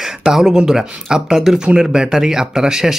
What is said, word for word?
তাহলে বন্ধুরা আপনাদের ফোনের ব্যাটারি আপনারা শেষ